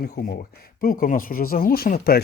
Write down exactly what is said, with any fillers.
умовах. Пилка у нас вже заглушена.